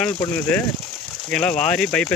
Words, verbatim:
பண்ணுது ஓகேங்களா. வாரி பைபாஸ்